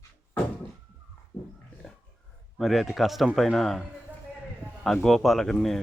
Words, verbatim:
మరి అతి కష్టం పైన ఆ గోపాలకుడిని